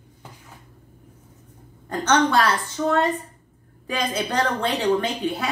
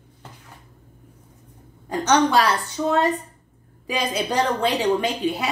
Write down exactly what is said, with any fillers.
an unwise choice. There's a better way that will make you happy.